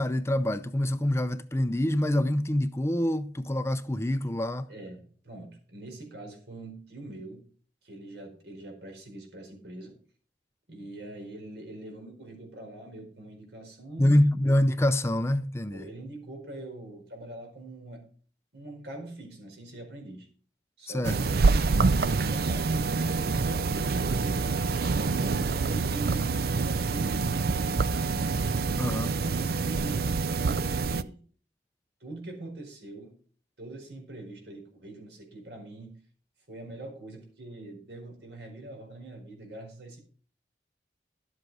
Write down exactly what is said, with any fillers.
área de trabalho? Tu começou como Java Aprendiz, mas alguém que te indicou, tu colocasse currículo lá. É, pronto. Nesse caso foi um tio meu, que ele já, ele já presta serviço para essa empresa, e aí ele, ele levou meu currículo para lá, meio com uma Deu, indicação, deu uma indicação, né? foi, Entendi. ele indicou para eu trabalhar lá como um, um cargo fixo, né, sem ser aprendiz. Só que Certo. aí ele tinha saído do projeto que era de desenvolvimento, e aí ele queria que eu começasse Aham. e tudo que aconteceu, todo esse imprevisto aí, currículo, não sei o que, para mim foi a melhor coisa, porque deu, teve uma reviravolta na minha vida, graças a esse